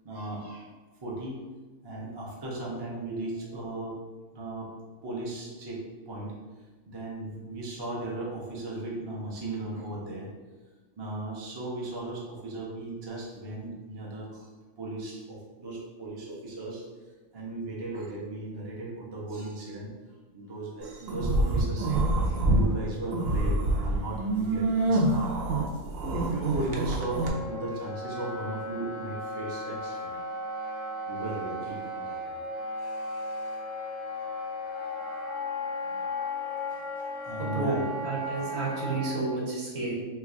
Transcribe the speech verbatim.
uh, forty, and after some time we reached a, a police checkpoint. Then we saw there were officers with a machine gun over there. Uh, so we saw those officers. We just went near the police of those police officers, and we waited over there. We narrated what the whole incident. Those those officers said, "You guys were brave. I'll not get injured. If you go in the store, the chances of one of you might face accident. You were lucky at that time." And yeah, Bro, that is actually so much scary.